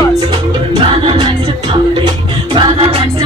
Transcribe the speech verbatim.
(no speech)